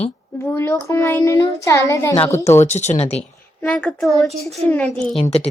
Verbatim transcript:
భూలోకమైనను చాలదని నాకు తోచుచున్నది నాకు తోచుచున్నది ఇంతటి